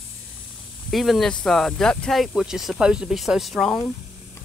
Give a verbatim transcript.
Even this uh, duct tape, which is supposed to be so strong,